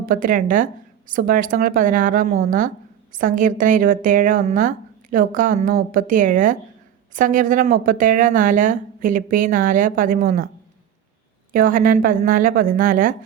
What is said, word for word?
മുപ്പത്തിരണ്ട്, സുഭാഷിതങ്ങൾ പതിനാറ് മൂന്ന്, സങ്കീർത്തനം ഇരുപത്തിയേഴ് ഒന്ന്, ലൂക്ക ഒന്ന് മുപ്പത്തിയേഴ്, സങ്കീർത്തനം മുപ്പത്തേഴ് നാല്, ഫിലിപ്പി നാല് പതിമൂന്ന്, യോഹന്നാൻ പതിനാല് പതിനാല്,